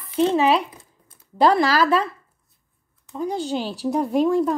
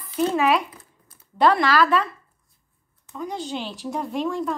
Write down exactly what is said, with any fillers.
assim, né? Danada. Olha, gente, ainda vem uma embalagem.